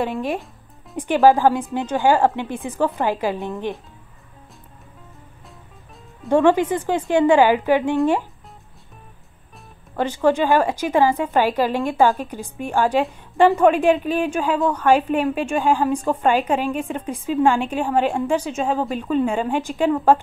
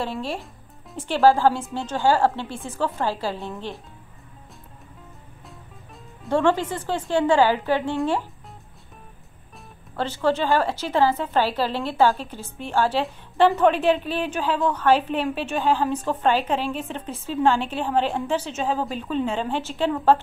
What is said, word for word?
करेंगे। इसके बाद हम इसमें जो है अपने पीसेस को फ्राई कर लेंगे। दोनों पीसेस को इसके अंदर ऐड कर देंगे और इसको जो है अच्छी तरह से फ्राई कर लेंगे ताकि क्रिस्पी आ जाए। तो हम थोड़ी देर के लिए जो है वो हाई फ्लेम पे जो है हम इसको फ्राई करेंगे। सिर्फ क्रिस्पी बनाने के लिए, हमारे अंदर से जो है वो बिल्कुल नरम है चिकन, वो पक